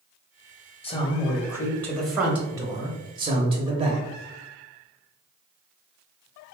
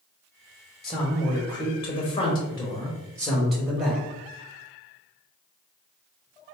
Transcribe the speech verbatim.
Some would creep to the front door, some to the back.